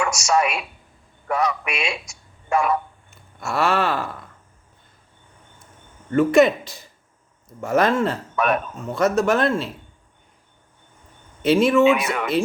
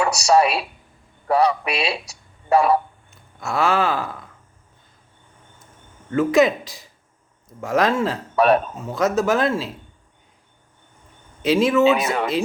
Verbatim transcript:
roadside garbage dump. Ah. Look at. බලන්න. මොකද්ද බලන්නේ? Any roads